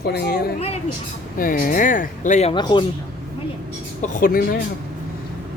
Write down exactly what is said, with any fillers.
คนอย่างนี้เลยไม่ได้ผิดแหมเหลี่ยมนะคุณไม่เหลี่ยมก็คนนึงนะครับ